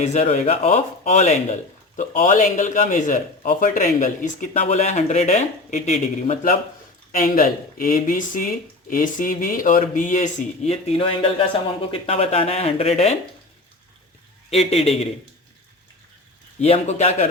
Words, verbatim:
Major होएगा of all angle. तो all angle का मेजर ऑफ अ ट्रायंगल इस कितना बोला है हंड्रेड एटी डिग्री, मतलब angle A B C, A C B और बी ए सी, ये तीनों एंगल का सम हमको कितना बताना है हंड्रेड एटी डिग्री। ये हमको क्या कर